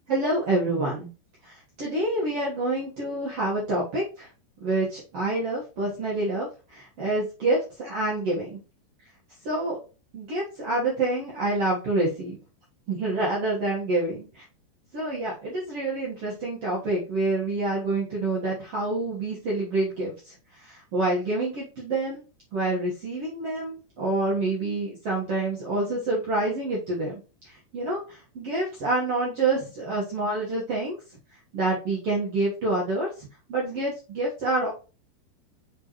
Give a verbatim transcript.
Hello, everyone. Today we are going to have a topic which I love, personally love, is gifts and giving. So, gifts are the thing I love to receive rather than giving. So, yeah, it is really interesting topic where we are going to know that how we celebrate gifts while giving it to them, while receiving them, or maybe sometimes also surprising it to them. You know, gifts are not just uh, small little things that we can give to others, but gifts gifts are